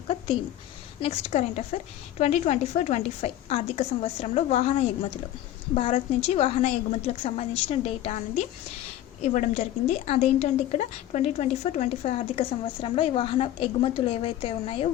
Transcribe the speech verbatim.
ఒక theme. Next current affair twenty twenty four twenty five ఆర్థిక సంవత్సరంలో వాహన ఎగుమతులు, భారత్ నుంచి వాహన ఎగుమతులకు సంబంధించిన డేటా అనేది ఇవ్వడం జరిగింది. అదేంటంటే ఇక్కడ twenty twenty four twenty five ఆర్థిక సంవత్సరంలో ఈ వాహన ఎగుమతులు ఏవైతే ఉన్నాయో